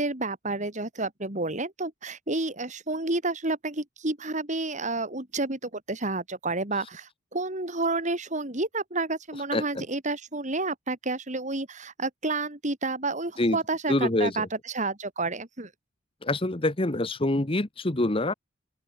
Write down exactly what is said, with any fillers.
এর ব্যাপারে যেহেতু আপনি বললেন, তো এই আ সংগীত আসলে আপনাকে কিভাবে আ উদযাপিত করতে সাহায্য করে? বা কোন ধরনের সংগীত আপনার কাছে মনে হয় যে এটা শুনলে আপনাকে আসলে ওই আ ক্লান্তিটা বা ওই জি, দূর হতাশাটা হয়ে যায়। কাটাতে সাহায্য করে? হুম। আসলে দেখেন আ সংগীত শুধু না